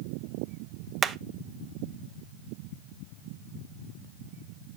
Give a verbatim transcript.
(no speech)